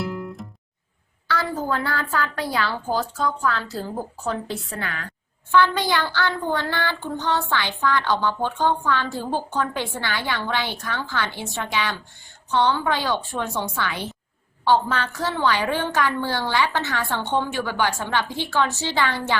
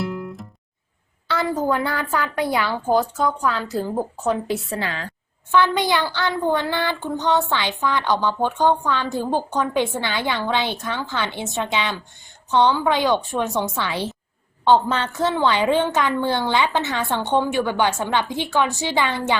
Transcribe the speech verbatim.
อั้นภูวนาถฟาดไม่ยั้งโพสต์ข้อความถึงบุคคลปริศนาฟาดไม่ยั้งอั้นภูวนาถคุณพ่อสายฟาดออกมาโพสต์ข้อความถึงบุคคลปริศนาอย่างแรงอีกครั้งผ่านอินสตาแกรมพร้อมประโยคชวนสงสัยออกมาเคลื่อนไหวเรื่องการเมืองและปัญหาสังคมอยู่บ่อยๆสำหรับพิธีกรชื่อดังอย่าง